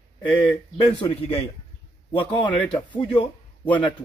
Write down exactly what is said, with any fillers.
eh, Benson Kigaila. Wakawa wanaleta fujo, wanatu